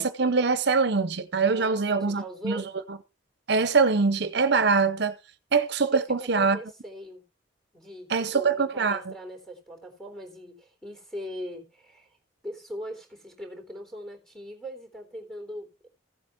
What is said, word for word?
Cambly é excelente, tá? Eu já usei, alguns Já amigos meus usou? usam. É excelente, é barata, é super Fico com confiável, receio de, é super tipo, confiável. cadastrar nessas plataformas e, e ser pessoas que se inscreveram que não são nativas e tá tentando